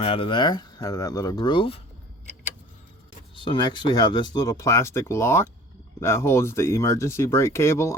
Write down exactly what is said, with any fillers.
out of there, out of that little groove. So next we have this little plastic lock that holds the emergency brake cable